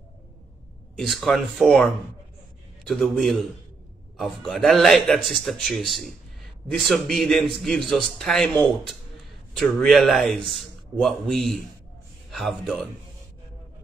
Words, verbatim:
is conform to the will of God. I like that, Sister Tracy. Disobedience gives us time out to realize what we have done.